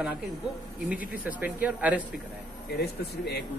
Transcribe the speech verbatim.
बना के इनको इमीडिएटली सस्पेंड किया और अरेस्ट भी कराया। अरेस्ट तो सिर्फ एक